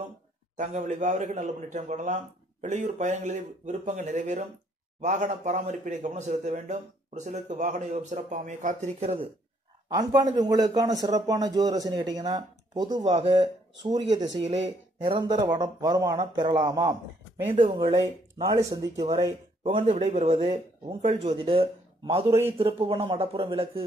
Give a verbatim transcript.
தங்கள் வியாபாரிகள் நல்ல முன்னேற்றம் காணலாம். வெளியூர் பயணங்களில் விருப்பங்கள் நிறைவேறும். வாகன பராமரிப்பிலே கவனம் செலுத்த வேண்டும். ஒரு சிலருக்கு வாகன யோகம் சிறப்பாக அமைய காத்திருக்கிறது. அன்பானுக்கு உங்களுக்கான சிறப்பான ஜோதிரசனை கேட்டீங்கன்னா, பொதுவாக சூரிய திசையிலே நிரந்தர வருமானம் பெறலாமாம். மீண்டும் உங்களை நாளை சந்திக்கும் வரை உங்களது விடைபெறுவது உங்கள் ஜோதிடர் மதுரை திருப்புவனம் மடப்புறம் விளக்கு